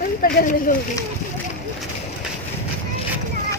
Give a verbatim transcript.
Ang tagal na lubi.